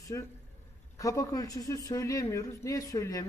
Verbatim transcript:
Kapak ölçüsü söyleyemiyoruz. Niye söyleyemiyoruz?